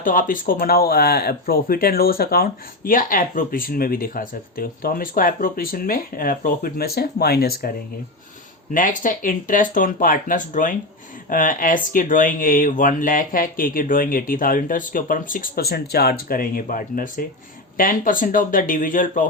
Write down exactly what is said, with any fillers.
तो आप इसको बनाओ प्रॉफिट एंड लॉस अकाउंट या एप्रोप्रिएशन में भी दिखा सकते हो। तो हम इसको एप्रोप्रिएशन में प्रॉफिट में से माइनस करेंगे। नेक्स्ट है interest on partners drawing. S की ड्राइंग वन लाख है, के की ड्राइंग एटी थाउजेंड है, इसके ऊपर हम सिक्स परसेंट चार्ज करेंगे पार्टनर से। Ten percent of the डिविजुअल